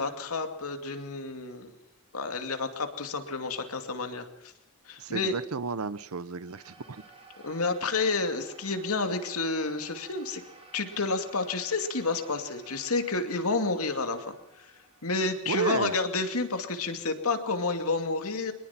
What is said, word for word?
rattrape d'une. Bah, elle les rattrape tout simplement, chacun sa manière. C'est Mais, exactement la même chose, exactement. mais après, ce qui est bien avec ce, ce film, c'est que tu te lasses pas. Tu sais ce qui va se passer. Tu sais qu'ils vont mourir à la fin. Mais tu vas Ouais, regarder le film parce que tu ne sais pas comment ils vont mourir,